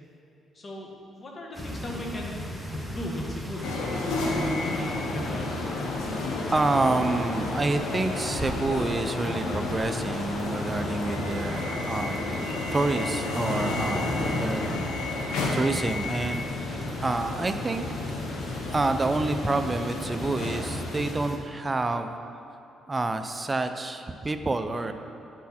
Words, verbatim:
So, what are the things that we can do with Cebu? Um, I think Cebu is really progressing regarding with their um, tourists or uh, their tourism, and uh, I think uh, the only problem with Cebu is they don't have uh, such people or